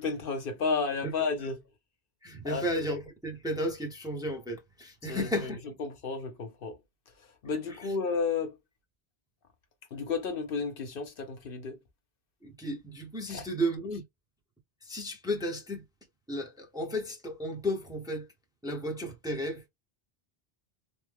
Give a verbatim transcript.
Penthouse, y'a pas, y a pas à dire. Y'a ah, pas à dire, c'est le Penthouse qui a tout changé en fait. Je, je comprends, je comprends. Bah du coup, euh... du coup, à toi de me poser une question si t'as compris l'idée. Ok, du coup, si je te demande, si tu peux t'acheter, la... en fait, si on t'offre en fait la voiture de tes rêves,